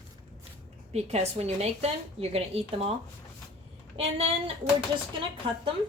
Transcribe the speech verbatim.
because when you make them, you're going to eat them all. And then we're just going to cut them